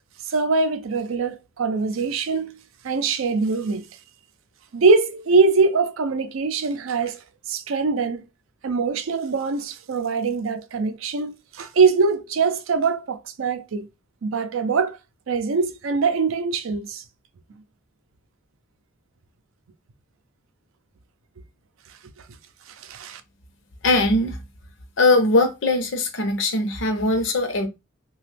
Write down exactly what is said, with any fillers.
survive with regular conversation and shared movement. This ease of communication has strengthened emotional bonds, providing that connection is not just about proximity but about presence and the intentions. And uh, workplaces connection have also evolved